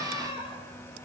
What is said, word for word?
(no speech)